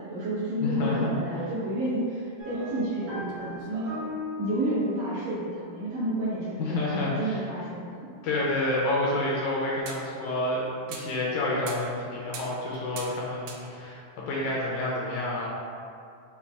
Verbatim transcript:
有时候去密码什么的，就不愿意再继续沟通，所以你永远无法说服他们，因为他们的观点是不一样的，你真的无法说服他们。对对对，包括说有时候我会跟他们说一些教育上的问题，然后就说他们呃不应该怎么样怎么样啊，